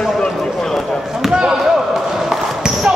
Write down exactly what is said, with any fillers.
정답!